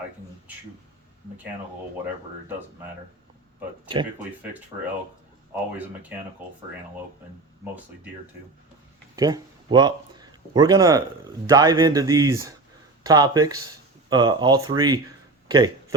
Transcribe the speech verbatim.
I can shoot mechanical, whatever, it doesn't matter. But typically okay. fixed for elk, always a mechanical for antelope, and mostly deer too. Okay, well, we're gonna dive into these topics, uh, all three. Okay.